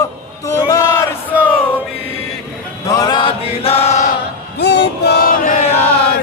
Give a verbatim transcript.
তোমার ছবি ধরা দিলা গোপনে।